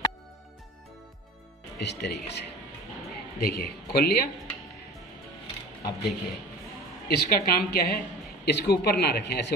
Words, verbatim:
इस तरीके से देखिए खोल लिया। अब देखिए इसका काम क्या है, इसके ऊपर ना रखें, ऐसे